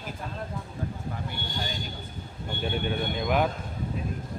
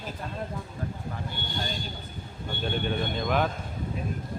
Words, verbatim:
धेरै धेरै धन्यवाद।